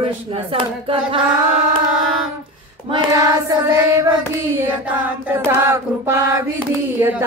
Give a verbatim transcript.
कृष्ण सत्कथा मया सदैव गीयतां तथा कृपा विधीयताम्।